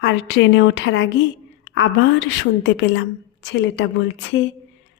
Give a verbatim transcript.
আর ট্রেনে ওঠার আগে আবার শুনতে পেলাম ছেলেটা বলছে,